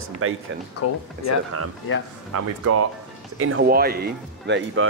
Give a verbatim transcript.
some bacon, cool, instead yeah. of ham. Yeah. And we've got, in Hawaii, they eat burgers.